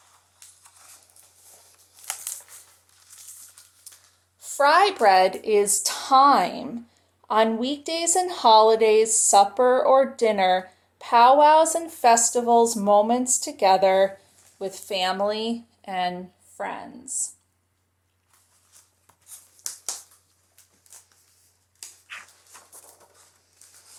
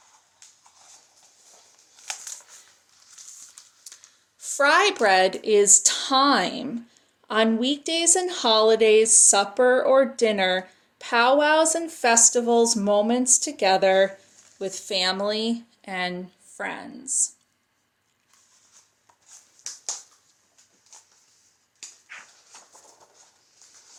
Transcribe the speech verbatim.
Fry bread is time. On weekdays and holidays, supper or dinner, powwows and festivals, moments together with family and friends.